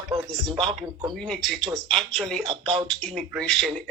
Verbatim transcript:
of the Zimbabwean community. It was actually about immigration